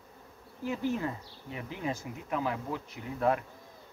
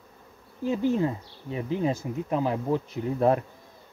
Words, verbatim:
E bine, e bine, sunt dita mai bocili, dar